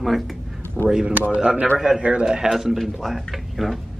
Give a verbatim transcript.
I'm like raving about it. I've never had hair that hasn't been black, you know?